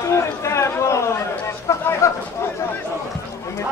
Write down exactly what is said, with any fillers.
Good damn line.